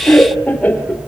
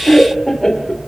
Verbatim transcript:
(no speech)